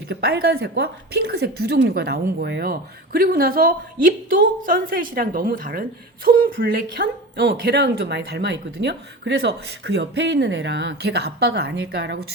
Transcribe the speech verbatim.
이렇게 빨간색과 핑크색 두 종류가 나온 거예요. 그리고 나서 잎도 선셋이랑 너무 다른 송블랙현? 어, 걔랑 좀 많이 닮아 있거든요. 그래서 그 옆에 있는 애랑 걔가 아빠가 아닐까라고